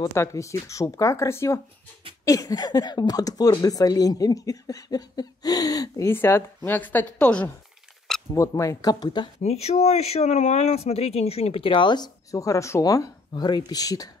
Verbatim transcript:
Вот так висит шубка красиво. И ботфорды с оленями висят. У меня, кстати, тоже вот мои копыта. Ничего, еще нормально. Смотрите, ничего не потерялось. Все хорошо. Грей пищит.